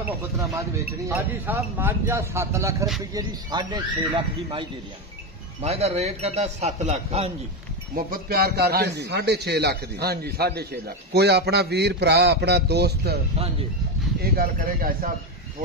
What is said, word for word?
ਮੁਹੱਬਤ ਨਾਲ ਮੱਝ ਵੇਚਣੀ ਹੈ ਹਾਜੀ ਸਾਹਿਬ। ਮੱਝ ਆ ਸੱਤ ਲੱਖ ਰੁਪਏ ਦੀ ਸਾਢੇ ਛੇ ਲੱਖ ਦੀ ਮੱਝ ਦੇ ਦਿਆਂ। ਮੱਝ ਦਾ ਰੇਟ ਕਰਦਾ ਸੱਤ ਲੱਖ ਹਾਂਜੀ ਮੁਹੱਬਤ ਪਿਆਰ ਕਰਕੇ ਸਾਢੇ ਛੇ ਲੱਖ ਦੀ ਹਾਂਜੀ ਸਾਢੇ ਛੇ ਲੱਖ। ਕੋਈ ਆਪਣਾ ਵੀਰ ਭਰਾ ਆਪਣਾ ਦੋਸਤ ਹਾਂਜੀ ਇਹ ਗੱਲ ਕਰੇਗਾ ਸਾਹਿਬ